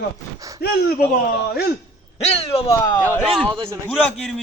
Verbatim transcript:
El baba, el. El baba, el. Burak yirmi